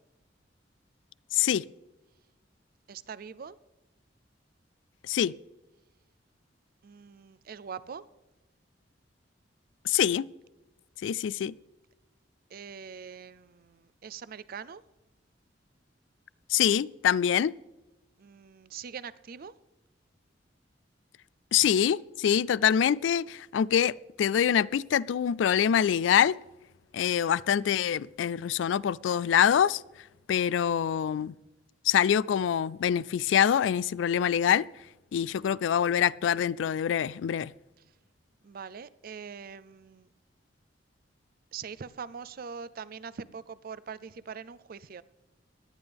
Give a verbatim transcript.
Sí. ¿Está vivo? Sí. ¿Es guapo? Sí, sí, sí, sí. Eh, ¿Es americano? Sí, también. ¿Sigue en activo? Sí, sí, totalmente. Aunque te doy una pista, tuvo un problema legal, eh, bastante eh, resonó por todos lados, pero salió como beneficiado en ese problema legal y yo creo que va a volver a actuar dentro de breve, en breve. Vale. eh, ¿Se hizo famoso también hace poco por participar en un juicio?